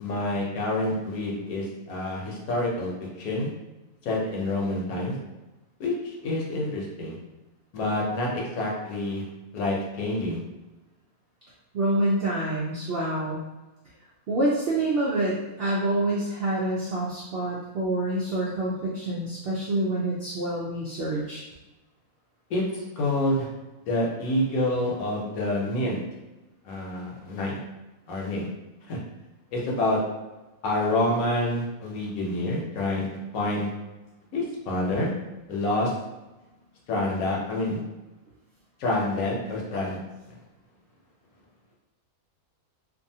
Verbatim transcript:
My current read is a historical fiction set in Roman times, which is interesting, but not exactly life changing. Roman times, wow. What's the name of it? I've always had a soft spot for historical fiction, especially when it's well researched. It's called The Eagle of the Ninth uh, Ninth or Ninth. It's about a Roman legionnaire trying to find his father, lost, stranded. I mean, stranded or stranded.